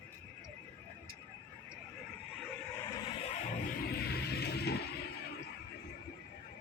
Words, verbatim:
(no speech)